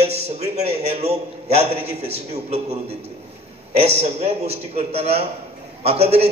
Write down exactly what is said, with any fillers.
सगळीकडे हे लोक ह्या तरेची फेसिलिटी उपलब्ध करून दितले. हे सगळे गोष्टी करताना म्हाका तरी